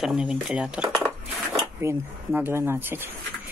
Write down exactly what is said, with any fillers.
Вентилятор. Він на дванадцять